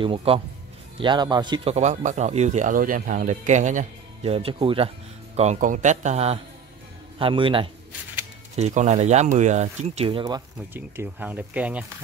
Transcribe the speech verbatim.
một con, giá đó bao ship cho các bác. Bác nào yêu thì alo cho em hàng đẹp keng đấy nhá. Giờ em sẽ khui ra. Còn con test uh, hai mươi này thì con này là giá mười chín triệu nha các bác, mười chín triệu, hàng đẹp keng nha.